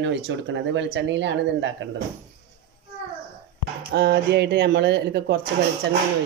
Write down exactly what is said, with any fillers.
ഒഴിച്ചു കൊടുക്കുന്നത്. വെളിച്ചെണ്ണയിലാണ് ഇത് ഉണ്ടാക്കേണ്ടത്. ആദ്യമായിട്ട് നമ്മൾ ഇതിലേക്ക് കുറച്ച് വെളിച്ചെണ്ണ